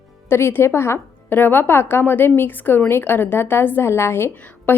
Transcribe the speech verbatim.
तर इथे पहा रवा पाकामध्ये मिक्स करून एक अर्धा तास झाला आहे।